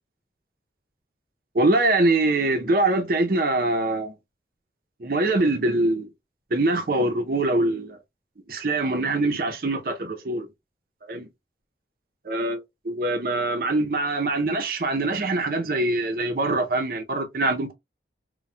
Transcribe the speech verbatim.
والله يعني الدول العربية بتاعتنا مميزة بال... بال... بالنخوة والرجولة والإسلام، وإن احنا نمشي على السنة بتاعت الرسول. فاهم؟ آه، وما ما عن- ما ما عندناش ما عندناش احنا حاجات زي زي بره. فاهم؟ يعني بره الدنيا عندهم